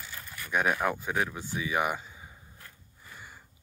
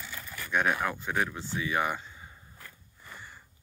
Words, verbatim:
got it outfitted with the uh,